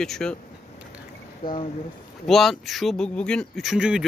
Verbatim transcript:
geçiyor. Devam ediyoruz. Bu an şu bu, bugün üçüncü video.